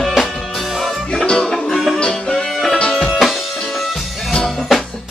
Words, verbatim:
you.